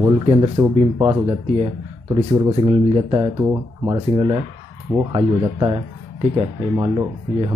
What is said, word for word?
Whole के अंदर से वो बीम पास हो जाती है तो रिसीवर को सिग्नल मिल जाता है, तो हमारा सिग्नल है वो हाई हो जाता है। ठीक है, ये मान लो ये